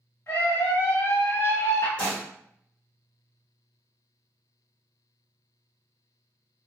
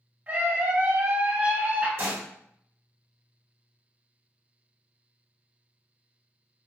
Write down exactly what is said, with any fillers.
(no speech)